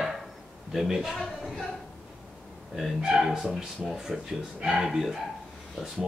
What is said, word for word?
damage and so there were some small fractures and maybe a, a small